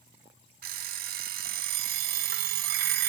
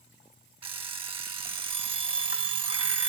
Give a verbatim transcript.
(no speech)